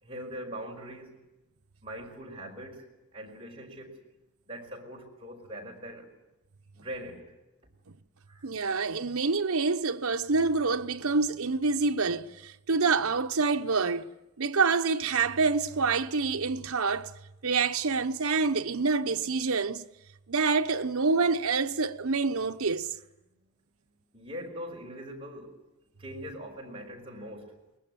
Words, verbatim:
healthier boundaries, mindful habits, and relationships that supports growth rather than drain it. Yeah, in many ways, personal growth becomes invisible to the outside world because it happens quietly in thoughts, reactions, and inner decisions that no one else may notice. Yet those invisible changes often matters the most